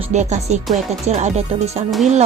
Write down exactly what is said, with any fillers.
Dia kasih kue kecil ada tulisan Willow.